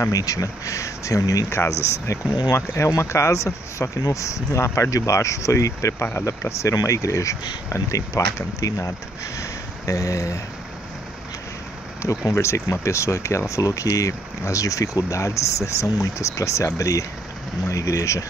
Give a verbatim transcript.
né? Se reuniu em casas. É como uma, é uma casa, só que no, na parte de baixo foi preparada para ser uma igreja. Aí não tem placa, não tem nada. É, eu conversei com uma pessoa que ela falou que as dificuldades são muitas para se abrir uma igreja